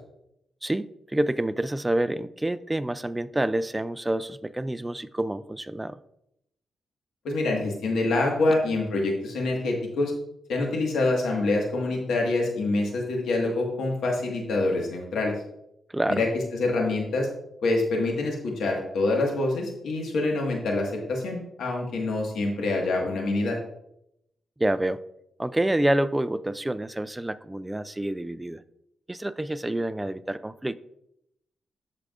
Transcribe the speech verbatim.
Sí, fíjate que me interesa saber en qué temas ambientales se han usado esos mecanismos y cómo han funcionado. Pues mira, en gestión del agua y en proyectos energéticos se han utilizado asambleas comunitarias y mesas de diálogo con facilitadores neutrales. Mira Claro. que estas herramientas pues permiten escuchar todas las voces y suelen aumentar la aceptación, aunque no siempre haya unanimidad. Ya veo. Aunque haya diálogo y votaciones, a veces la comunidad sigue dividida. ¿Qué estrategias ayudan a evitar conflicto?